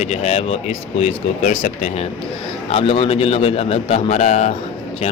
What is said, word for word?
जो है वो इस क्विज़ को कर सकते हैं। आप लोगों ने जिन लोगों को अब तक हमारा